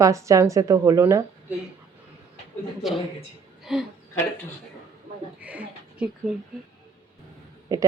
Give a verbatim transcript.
First চান্সে তো হলো না। কি করবে এটা?